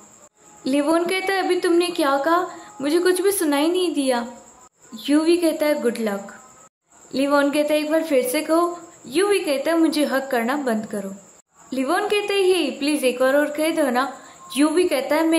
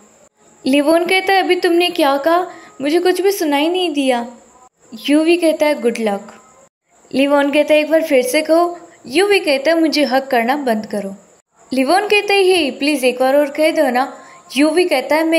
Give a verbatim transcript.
लिवोन कहता है, अभी तुमने क्या कहा? मुझे कुछ भी सुनाई नहीं दिया। यूवी कहता है, गुड लक। लिवोन कहता है, एक बार फिर से कहो। यूवी कहता है, मुझे हक करना बंद करो। लिवोन कहता है, हे प्लीज़ एक बार और कह दो ना। यूवी कहता है, मैं